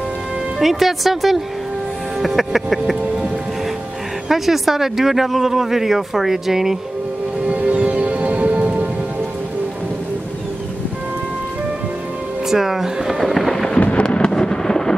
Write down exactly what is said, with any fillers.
Ain't that something? I just thought I'd do another little video for you, Janie. It's, uh...